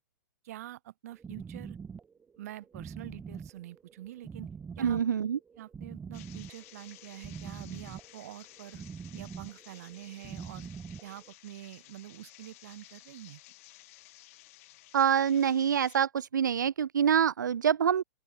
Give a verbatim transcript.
क्या अपना फ्यूचर मैं पर्सनल डिटेल्स तो नहीं पूछूँगी, लेकिन क्या आप हुँ, हुँ। कि आपने अपना फ्यूचर प्लान किया है? क्या अभी आपको और पर या पंख फैलाने हैं और क्या आप अपने मतलब उसके लिए प्लान कर रही हैं? अ, नहीं ऐसा कुछ भी नहीं है क्योंकि ना अ, जब हम